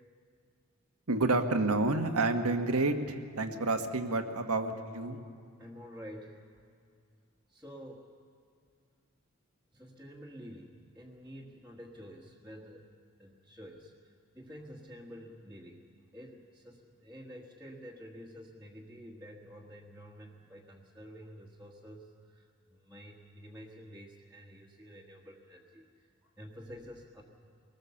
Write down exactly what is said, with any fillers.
Good afternoon. I'm doing great. Thanks for asking. What about you? I'm all right. So, sustainable living, a need, not a choice, whether a choice. Define sustainable living. A, sus- a lifestyle that reduces negative impact on the environment by conserving resources, mi- minimizing waste, and using renewable energy. Emphasizes